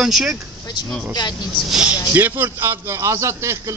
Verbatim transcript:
Почему в пятницу? Ефорт азат тех